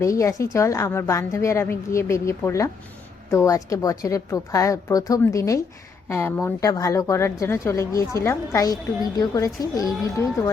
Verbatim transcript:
এই আসি চল, আমার বান্ধবী আর আমি গিয়ে বেরিয়ে পড়লাম। তো আজকে বছরের প্রথম দিনেই মনটা ভালো করার জন্য চলে গিয়েছিলাম, তাই একটু ভিডিও করেছি। এই ভিডিওই তোমার